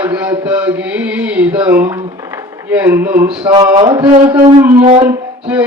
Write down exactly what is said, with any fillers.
ഗീതം എന്നും സാധകം ഞാൻ